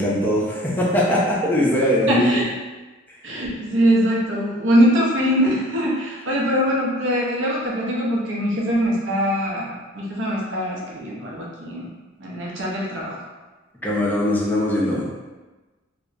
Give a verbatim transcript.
encantó. Historia de Lili. Sí, exacto. Bonito fin. Oye, pero bueno, te- luego te platico porque mi jefe me está, mi jefe me está escribiendo algo aquí en, en el chat del trabajo. Camarón, nos andamos viendo.